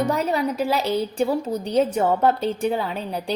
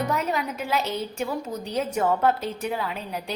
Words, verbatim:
ദുബായിൽ വന്നിട്ടുള്ള ഏറ്റവും പുതിയ ജോബ് അപ്ഡേറ്റുകളാണ് ഇന്നത്തെ